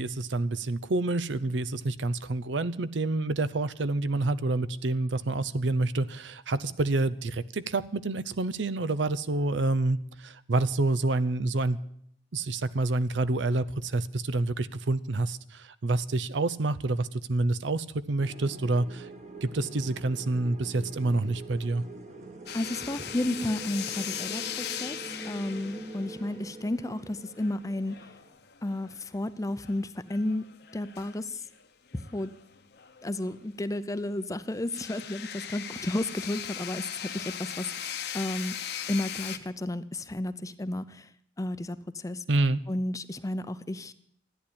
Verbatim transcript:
ist es dann ein bisschen komisch, irgendwie ist es nicht ganz kongruent mit dem, mit der Vorstellung, die man hat oder mit dem, was man ausprobieren möchte. Hat es bei dir direkt geklappt mit dem Experimentieren oder war das so, ähm, war das so, so ein, so ein, ich sag mal, so ein gradueller Prozess, bis du dann wirklich gefunden hast, was dich ausmacht oder was du zumindest ausdrücken möchtest, oder gibt es diese Grenzen bis jetzt immer noch nicht bei dir? Also es war auf jeden Fall ein gradueller Prozess, ähm, und ich meine, ich denke auch, dass es immer ein äh, fortlaufend veränderbares, Pro- also generelle Sache ist. Ich weiß nicht, ob ich das ganz gut ausgedrückt habe, aber es ist halt nicht etwas, was ähm, immer gleich bleibt, sondern es verändert sich immer, äh, dieser Prozess. Mhm. Und ich meine auch, ich